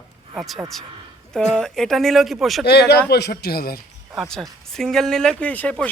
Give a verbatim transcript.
আচ্ছা আচ্ছা, তো এটা নিলেও কি পঁয়ষট্টি টাকা? পঁয়ষট্টি হাজার। আচ্ছা, সিঙ্গেল নিলে কি সেই